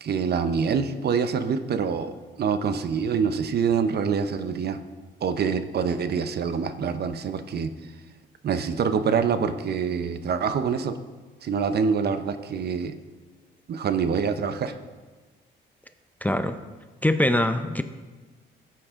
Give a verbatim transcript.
que la miel podía servir, pero no lo he conseguido y no sé si en realidad serviría o que o debería ser algo más, la verdad no sé, porque necesito recuperarla porque trabajo con eso. Si no la tengo, la verdad es que mejor ni voy a trabajar. Claro. Qué pena.